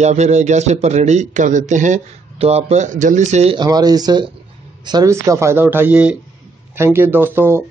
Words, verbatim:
या फिर gas paper ready कर देते हैं। तो आप जल्दी से हमारे इस सर्विस का फ़ायदा उठाइए। थैंक यू दोस्तों।